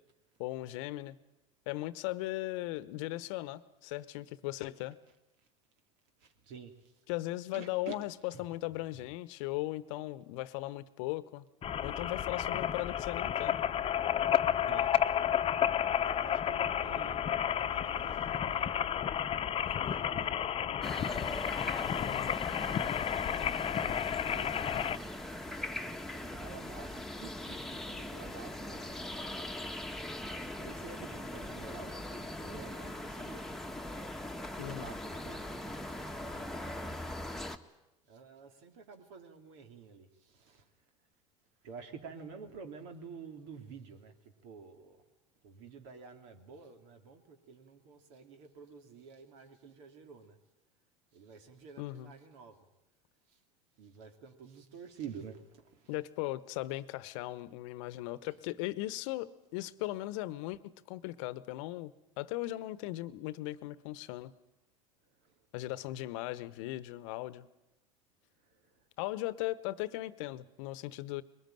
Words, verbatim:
ou um Gemini. É muito saber direcionar certinho o que que você quer. Sim. Porque às vezes vai dar ou uma resposta muito abrangente, ou então vai falar muito pouco, ou então vai falar sobre uma parada que você nem quer. Ela sempre acaba fazendo algum errinho ali. Eu acho que cai no mesmo problema do, do vídeo, né? Tipo, o vídeo da I A não é, boa, não é bom porque ele não consegue reproduzir a imagem que ele já gerou, né? Ele vai sempre gerando uhum. imagem nova. E vai ficando tudo distorcido, né? E é tipo, saber encaixar uma imagem na outra, porque isso, isso pelo menos é muito complicado. Eu não, até hoje eu não entendi muito bem como é que funciona. A geração de imagem, vídeo, áudio. Áudio até, até que eu entendo, no sentido